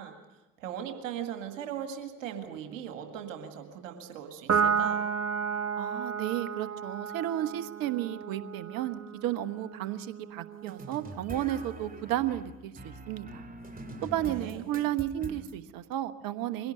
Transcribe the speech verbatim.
병원 입장에서는 새로운 시스템 도입이 어떤 점에서 부담스러울 수 있을까? 아, 네, 그렇죠. 새로운 시스템이 도입되면 기존 업무 방식이 바뀌어서 병원에서도 부담을 느낄 수 있습니다. 초반에는 그래. 혼란이 생길 수 있어서 병원에